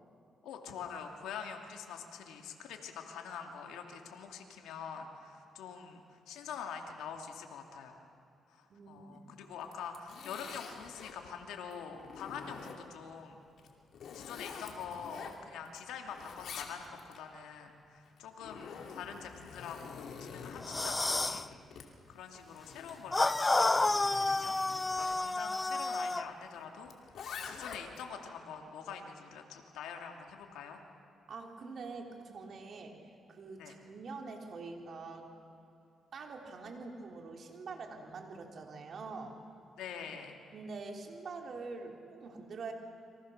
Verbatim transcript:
오, 좋아요. 고양이용 크리스마스 트리, 스크래치가 가능한 거 이렇게 접목시키면 좀 신선한 아이템 나올 수 있을 것 같아요. 어, 그리고 아까 여름용품 했으니까 반대로 방한용품도 좀 기존에 있던 거 그냥 디자인만 바꿔서 나가는 것보다는 조금 다른 제품들하고 기능을 합친다든지 그런 식으로 새로운 걸 만들거든요. 당장 새로운 아이디어를 안 내더라도 기존에 있던 것들 한번 뭐가 있는지 우리가 쭉 나열을 한번 해볼까요? 아, 근데 그 전에 그 네. 작년에 저희가 따로 방한용품으로 신발을 안 만들었잖아요. 네. 근데 신발을 꼭 만들어야